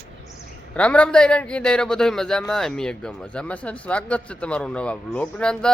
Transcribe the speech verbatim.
રામ રામ દાયરા કી દાયરા બધોય મજામાં, એમ એકદમ મજામાં સર. સ્વાગત છે તમારું નવા વ્લોગના અંદર.